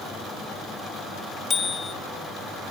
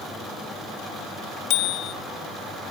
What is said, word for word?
(no speech)